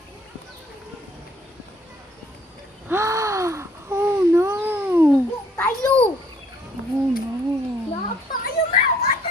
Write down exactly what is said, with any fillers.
Oh no! Tayo! Oh no!